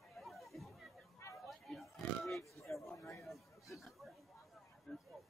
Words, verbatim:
Thank you.